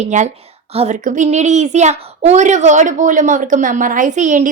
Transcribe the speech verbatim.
കഴിഞ്ഞാൽ അവർക്ക് പിന്നീട് ഈസിയാ, ഒരു വേർഡ് പോലും അവർക്ക് മെമ്മറൈസ് ചെയ്യേണ്ടി